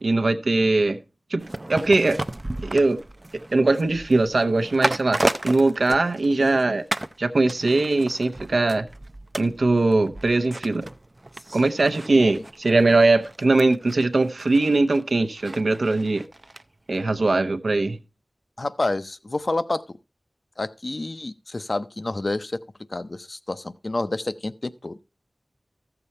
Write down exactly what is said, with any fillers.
e não vai ter... Tipo, é porque eu, eu não gosto muito de fila, sabe? Eu gosto mais, sei lá, no lugar e já, já conhecer e sem ficar muito preso em fila. Como é que você acha que seria a melhor época? Que também não seja tão frio nem tão quente, a temperatura ali é razoável para ir. Rapaz, vou falar para tu. Aqui, você sabe que Nordeste é complicado essa situação, porque Nordeste é quente o tempo todo.